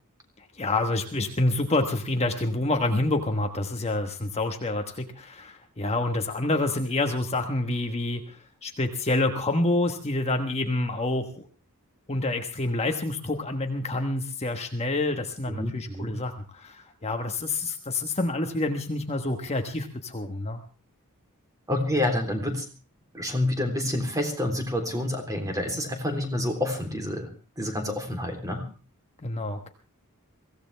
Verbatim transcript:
Ja, also ich ich bin super zufrieden, dass ich den Boomerang hinbekommen habe. Das ist ja das ist 'n sauschwerer Trick. Ja, und das andere sind eher so Sachen wie wie spezielle Kombos, die du dann eben auch unter extremem Leistungsdruck anwenden kannst, sehr schnell. Das sind dann Mhm, natürlich coole mhm. Sachen. Ja, aber das ist das ist dann alles wieder nicht nicht mehr so kreativ bezogen, ne? Okay, ja, dann dann wird's schon wieder 'n bisschen fester und situationsabhängiger. Da ist es einfach nicht mehr so offen, diese diese ganze Offenheit, ne? Genau.